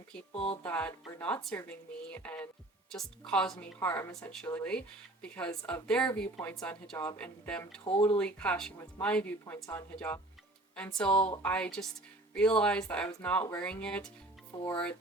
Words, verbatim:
people that were not serving me and just caused me harm essentially because of their viewpoints on hijab and them totally clashing with my viewpoints on hijab. And so I just realized that I was not wearing it for